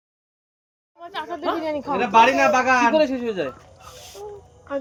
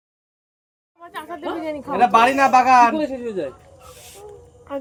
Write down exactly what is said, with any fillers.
বাড়ি না বাগান?